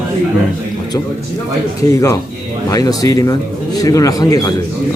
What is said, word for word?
음, 맞죠? K가 마이너스 일이면 실근을 한 개 가져요.